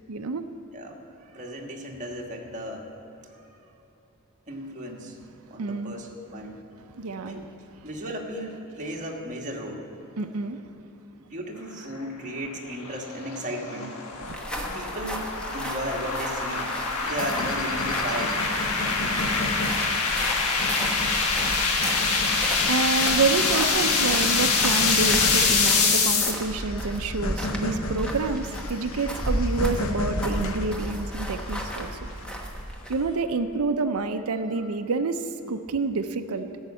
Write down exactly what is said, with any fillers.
you know? Yeah, presentation does affect the influence on the Mm. person's mind. I Yeah. mean, visual appeal plays a major role. Mm-mm. Beautiful food creates interest and excitement. When people enjoy what they see, they are more willing to try it. Uh, there is also a trend of plant-based cooking and the competitions and shows. These programs educates our viewers about the ingredients and techniques also. You know, they improve the myth and the vegan is cooking difficult.